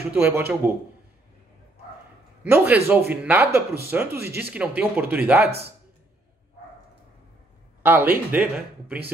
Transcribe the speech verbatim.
chuta o rebote ao gol. Não resolve nada para o Santos e diz que não tem oportunidades. Além de, né, o principal